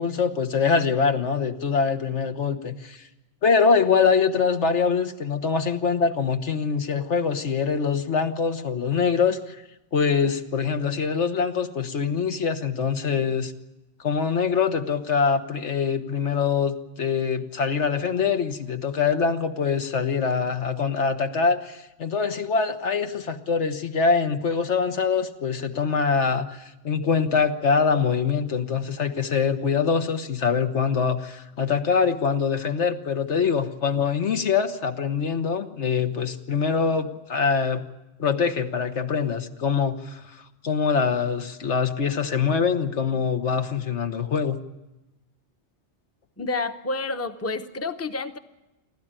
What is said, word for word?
impulso, pues te dejas llevar, ¿no? De tú dar el primer golpe. Pero igual hay otras variables que no tomas en cuenta, como quién inicia el juego, si eres los blancos o los negros, pues, por ejemplo, si eres los blancos, pues tú inicias, entonces, como negro te toca eh, primero eh, salir a defender, y si te toca el blanco, pues salir a, a, a atacar. Entonces, igual hay esos factores, y ya en juegos avanzados, pues se toma en cuenta cada movimiento, entonces hay que ser cuidadosos y saber cuándo atacar y cuándo defender. Pero te digo, cuando inicias aprendiendo, eh, pues primero eh, protege para que aprendas cómo, cómo las, las piezas se mueven y cómo va funcionando el juego. De acuerdo, pues creo que ya entendí